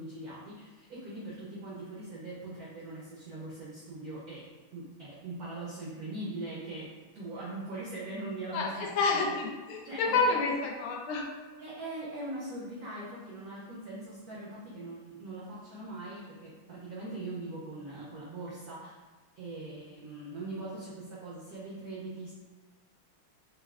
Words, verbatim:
domiciliari e quindi per tutti quanti fuori sede potrebbe non esserci la borsa di studio e è un paradosso incredibile che tu a un fuori sede non dia la borsa di studio. Che proprio questa cosa? È, è, è un'assurdità, infatti non ha alcun senso, spero infatti che non, non la facciano mai, perché praticamente io vivo con, con la borsa e mh, ogni volta c'è questa cosa sia dei crediti